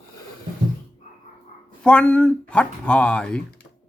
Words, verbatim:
ฟันพัดพาย